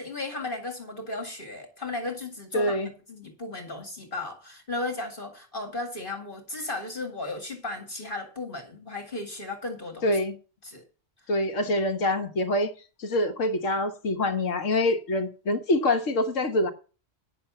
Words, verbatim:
因为他们两个什么都不要学，他们两个就只做他们自己部门东西吧。然后讲说，哦，不要紧啊，我至少就是我有去帮其他的部门，我还可以学到更多东西。对，对，而且人家也会就是会比较喜欢你啊，因为人人际关系都是这样子的。